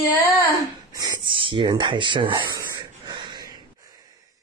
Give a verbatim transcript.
奇人太甚。